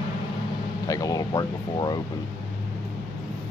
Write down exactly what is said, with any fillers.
Take a little break before open.